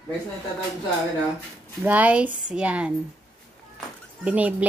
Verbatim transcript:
Guys, nagtatawag sa akin ha. Guys, yan. Biniblend.